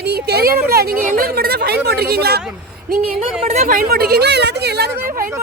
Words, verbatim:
நீங்க தெரியும்ல, நீங்க எங்களுக்கு மட்டும் தான் ஃபைன் போட்டுருக்கீங்களா? நீங்க எங்களுக்கு மட்டும் தான் ஃபைன் போட்டுருக்கீங்களா? எல்லாத்துக்கும் எல்லாத்துக்குமே ஃபைன்